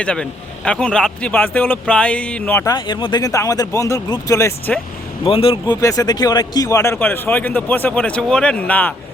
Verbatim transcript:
যাবেন। এখন রাত্রি বাজতে হলো প্রায় নটা, এর মধ্যে কিন্তু আমাদের বন্ধুর গ্রুপ চলে এসছে। বন্ধুর গ্রুপ এসে দেখি ওরা কি অর্ডার করে, সবাই কিন্তু বসে পড়েছে। ওরে না,